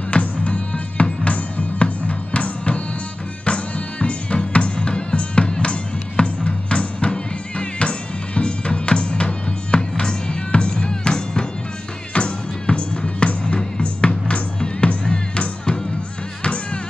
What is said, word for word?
(no speech)